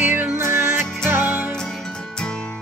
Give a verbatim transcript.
(no speech)